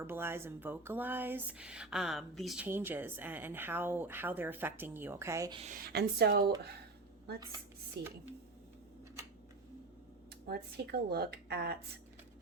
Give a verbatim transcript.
verbalize and vocalize um, these changes and, and how, how they're affecting you, okay? And so let's see. Let's take a look at